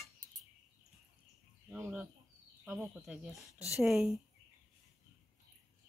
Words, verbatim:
আমরা পাবো কোথায় গ্যাসটা? সেই